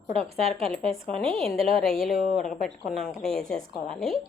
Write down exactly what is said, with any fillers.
ఇప్పుడు ఒకసారి కలిపేసుకొని ఇందులో రొయ్యలు ఉడకబెట్టుకున్నాం కదా వేసేసుకోవాలి.